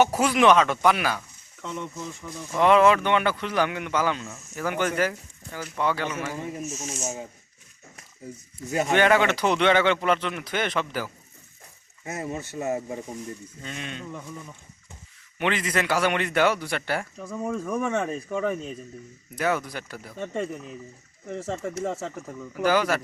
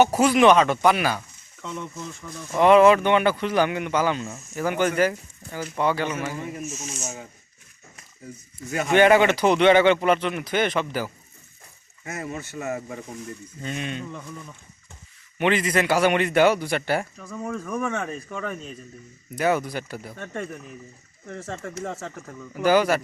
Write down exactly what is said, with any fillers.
খুঁজনো হাটত পান না ওর ওর দোকানটা খুঁজলাম কিন্তু পালাম না এখন কই দেখ পাওয়া গেল না কিন্তু কোনো জায়গা দুই একটা করে থো দুই একটা করে পোলার জন্য থুয়ে সব দাও হ্যাঁ মশলা একবার কম দিয়ে দিছি হুম হলো না মরিচ দিছেন কাঁচা মরিচ দাও দু চারটা কাঁচা মরিচ হবে না রে কড়াই নিয়েছেন তুমি দাও দু চারটা দাও চারটাই তো নিয়েছেন চারটা দিলা চারটা থাকলো দাও